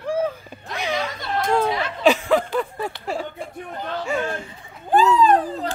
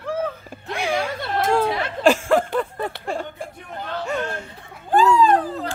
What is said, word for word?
that was a hard tackle.